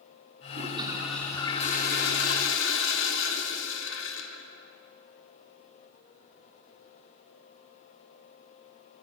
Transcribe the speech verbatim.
(no speech)